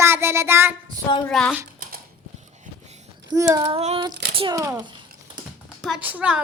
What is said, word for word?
mücadeleden sonra patron